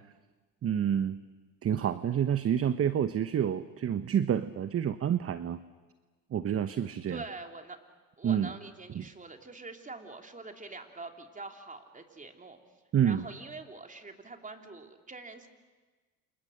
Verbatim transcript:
嗯，挺好，但是它实际上背后其实是有这种剧本的这种安排呢？我不知道是不是这样？对，我能我能嗯。理解你说的，就是像我说的这两个比较好的节目，然后嗯。因为我是不太关注真人